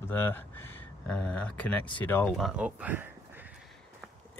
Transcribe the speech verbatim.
there. Uh, I connected all that up